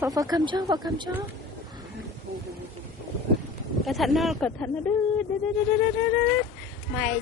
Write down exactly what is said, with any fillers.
Vợ vợ cầm cho, vợ cầm cho. Cẩn thận nó, cẩn thận nó. Đứt, đứt, đứt, đứt, đứt, đứt. Mày